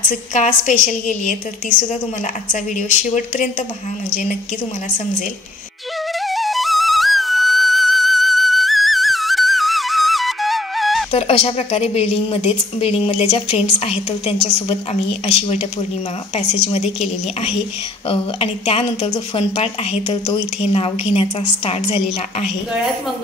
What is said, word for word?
आजचं का स्पेशल केली आहे तर तीसुद्धा तुम्हाला आजचा व्हिडिओ शेवटपर्यंत पहा, म्हणजे नक्की तुम्हाला समजेल। तर अशा प्रकारे बिल्डिंगमध्येच बिल्डिंगमधल्या ज्या फ्रेंड्स आहेत तर त्यांच्यासोबत आम्ही अशी वटपौर्णिमा पॅसेजमध्ये केलेली आहे। आणि त्यानंतर जो फन पार्ट आहे तर तो इथे नाव घेण्याचा स्टार्ट झालेला आहे।